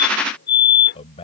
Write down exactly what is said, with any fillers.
A